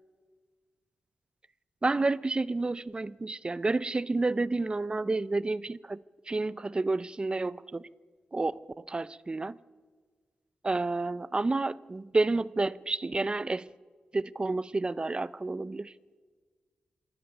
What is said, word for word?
Ben garip bir şekilde hoşuma gitmişti ya. Garip şekilde dediğim, normalde izlediğim film, film kategorisinde yoktur. O, o tarz filmler. Ee, ama beni mutlu etmişti. Genel estetik olmasıyla da alakalı olabilir.